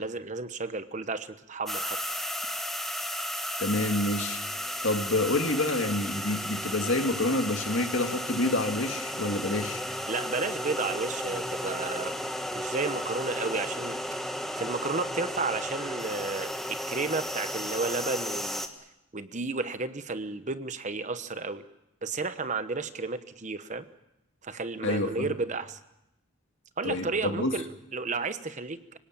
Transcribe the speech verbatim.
لازم لازم تشغل كل ده عشان تتحمل حتى. تمام ماشي. طب قول لي بقى يعني دي دي بتبقى زي المكرونه البشاميل كده، احط بيضه على الوش ولا بلاش؟ لا بلاش بيض على الوش، يعني تبقى مش زي المكرونه قوي، عشان في المكرونه بتنفع علشان آه، الكريمه بتاعت اللي هو لبن وال- والدقيق والحاجات دي، فالبيض مش هيأثر قوي. بس هنا احنا ما عندناش كريمات كتير، فاهم؟ فخل م- ايوه من غير فاهم. بيض احسن. اقول لك طيب طريقه، طب بص. ممكن لو لو عايز تخليك